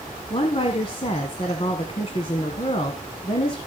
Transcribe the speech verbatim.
One writer says that of all the countries in the world, Venice